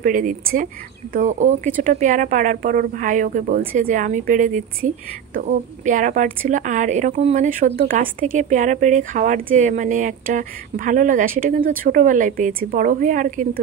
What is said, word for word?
পেড়ে দিচ্ছে। তো ও কিছুটা পেয়ারা পাড়ার পর ওর ভাই ওকে বলছে যে আমি পেড়ে দিচ্ছি। তো ও পেয়ারা পাড়ছিল। আর এরকম মানে সদ্য গাছ থেকে পেয়ারা পেড়ে খাওয়ার যে মানে একটা ভালো লাগা, সেটা কিন্তু ছোটোবেলায় পেয়েছি, বড় হয়ে আর কিন্তু